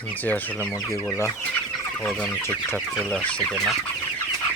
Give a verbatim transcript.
যে আসলে মুরগিগুলো ওজন ঠিকঠাক চলে আসছে কিনা।